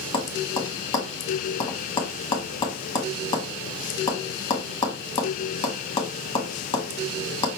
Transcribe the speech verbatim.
(no speech)